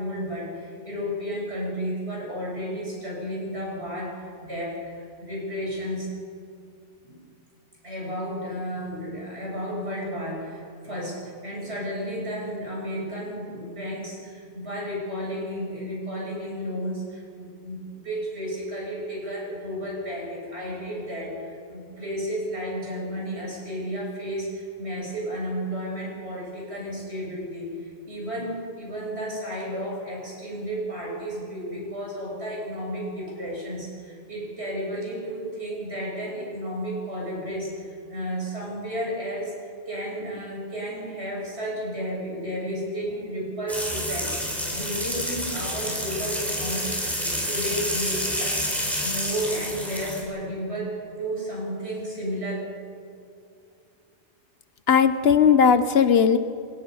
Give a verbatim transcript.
worldwide. European countries were already struggling the war, debt, reparations, about um, about World War First, and suddenly the American banks were recalling recalling in loans, which basically trigger global panic. I read that places like Germany, Australia face massive unemployment, political instability, even even the side of extremist parties be- because of the economic depressions. It's terribly to think that an economic collapse uh, somewhere else can uh, can have such dev- devastating ripple effects. Do you think our global economy today makes us more and less vulnerable to something similar? I think that's a really